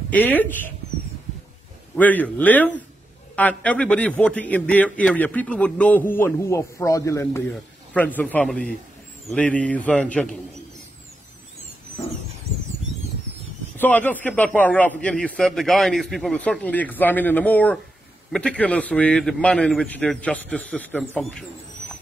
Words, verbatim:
age, where you live, and everybody voting in their area. People would know who and who are fraudulent there, friends and family, ladies and gentlemen. So I'll just skip that paragraph again. He said the Guyanese people will certainly examine in a more meticulous way the manner in which their justice system functions.